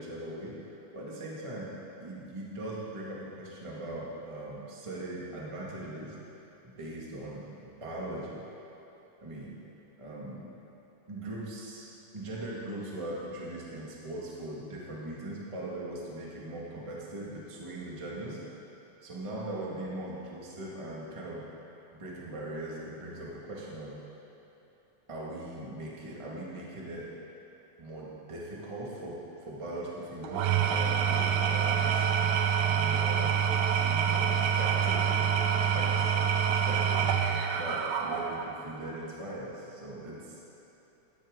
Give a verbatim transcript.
movie. But at the same time, it, it does bring up a question about um, certain advantages based on biology. I mean, um, groups, gender groups were introduced in sports for different reasons. Part of it was to make it more competitive between the genders. So now that we're being more inclusive and kind of breaking barriers, it brings up the question of, are we making, are we making it more difficult for, for biological females?